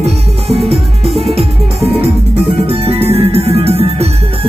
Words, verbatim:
(no speech)